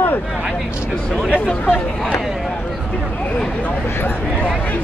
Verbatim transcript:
I think the Sony.